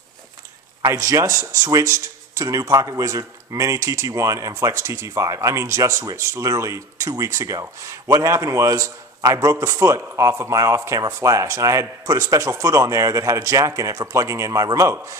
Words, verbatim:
I just switched to the new Pocket Wizard Mini T T one and Flex T T five. I mean just switched, literally two weeks ago. What happened was I broke the foot off of my off-camera flash, and I had put a special foot on there that had a jack in it for plugging in my remote.